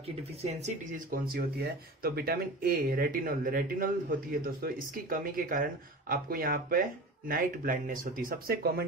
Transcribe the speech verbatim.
की deficiency disease कौन सी होती है, तो विटामिन ए रेटिनॉल रेटिनॉल होती है दोस्तों। इसकी कमी के कारण आपको यहाँ पे नाइट ब्लाइंडनेस होती है। सबसे कॉमन